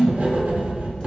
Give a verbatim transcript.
(no speech)